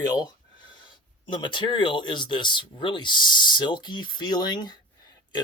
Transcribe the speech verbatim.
The material is this really silky feeling.